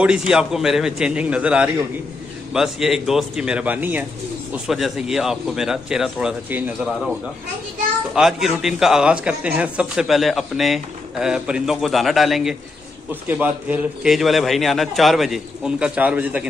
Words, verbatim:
थोड़ी सी आपको मेरे में चेंजिंग नज़र आ रही होगी, बस ये एक दोस्त की मेहरबानी है, उस वजह से ये आपको मेरा चेहरा थोड़ा सा चेंज नज़र आ रहा होगा। तो आज की रूटीन का आगाज़ करते हैं। सबसे पहले अपने परिंदों को दाना डालेंगे, उसके बाद फिर केज वाले भाई ने आना चार बजे, उनका चार बजे तक